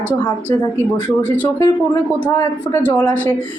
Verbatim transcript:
হাঁচতে থাকি বসে বসে, চোখের কোণে কোথাও এক ফোঁটা জল আসে,